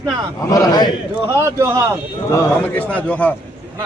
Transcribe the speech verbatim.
Amar high Johar Johar Ramakrishna Johar